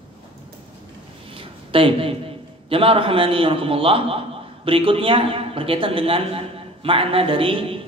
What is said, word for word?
Baik. Jamaah rahimani rahimakumullah. Berikutnya berkaitan dengan makna dari